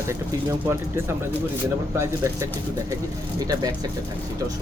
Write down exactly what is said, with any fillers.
একটা প্রিমিয়াম কোয়ালিটির ড্রেস আমরা দিব রিজনেবল প্রাইসে। ব্যাক সাইডটা একটু দেখা কি, এটা ব্যাক সাইডটা থাকছে, এটা